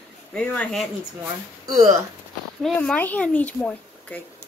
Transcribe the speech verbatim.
Maybe my hand needs more. Ugh. Maybe my hand needs more. Okay.